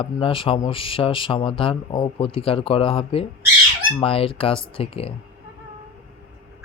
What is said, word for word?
আপনার সমস্যার সমাধান ও প্রতিকার করা হবে মায়ের কাছ থেকে।